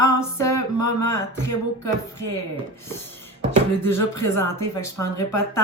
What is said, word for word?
En ce moment, très beau coffret. Je vous l'ai déjà présenté, fait que je ne prendrai pas de temps.